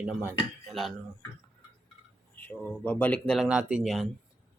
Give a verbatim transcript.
naman wala no. So babalik na lang natin yan